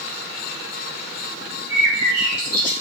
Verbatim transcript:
(no speech)